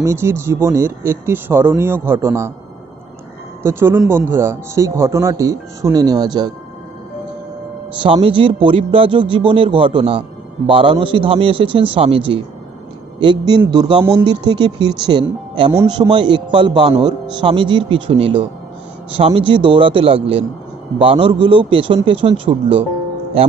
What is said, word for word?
স্বামীজির জীবনের একটি স্মরণীয় ঘটনা। তো চলুন বন্ধুরা সেই ঘটনাটি শুনে নেওয়া যাক। স্বামীজির পরিব্রাজক জীবনের ঘটনা। বারাণসী ধামে এসেছেন স্বামীজি। একদিন দুর্গা মন্দির থেকে ফিরছেন, এমন সময় একপাল বানর স্বামীজির পিছু নিল। স্বামীজি দৌড়াতে লাগলেন, বানরগুলোও পেছন পেছন ছুটল।